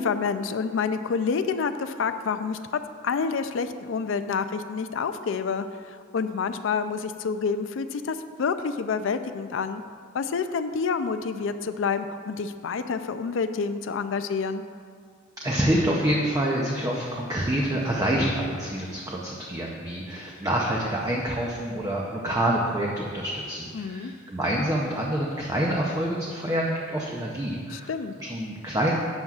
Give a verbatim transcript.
Mensch. Und meine Kollegin hat gefragt, warum ich trotz all der schlechten Umweltnachrichten nicht aufgebe. Und manchmal, muss ich zugeben, fühlt sich das wirklich überwältigend an. Was hilft denn dir, motiviert zu bleiben und dich weiter für Umweltthemen zu engagieren? Es hilft auf jeden Fall, sich auf konkrete, erreichbare Ziele zu konzentrieren, wie nachhaltiger einkaufen oder lokale Projekte unterstützen. Mhm. Gemeinsam mit anderen kleine Erfolge zu feiern, gibt oft Energie. Stimmt. Schon klein,